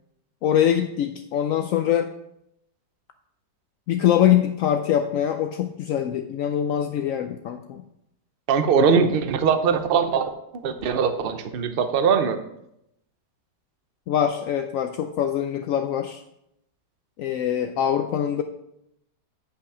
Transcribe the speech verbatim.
Oraya gittik. Ondan sonra bir klaba gittik parti yapmaya. O çok güzeldi. İnanılmaz bir yerdi kanka. Kanka oranın ünlü klapları falan var. Viyana'da falan çok ünlü klaplar var mı? Var, evet var. Çok fazla ünlü klab var. Ee, Avrupa'nın